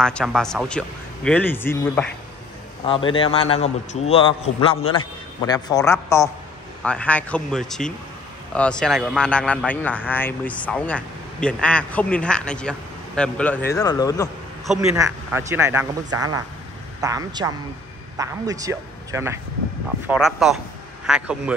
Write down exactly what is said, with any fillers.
ba trăm ba mươi sáu triệu. Ghế lì zin nguyên bản. À, bên em đang có một chú khủng long nữa này, một em Ford Raptor à, hai không một chín. à, Xe này của em đang lăn bánh là hai mươi sáu ngàn. Biển A không niên hạn anh chị ạ. Đây là một cái lợi thế rất là lớn rồi, không niên hạn. à, Chiếc này đang có mức giá là tám trăm tám mươi triệu cho em này. à, Ford Raptor hai không một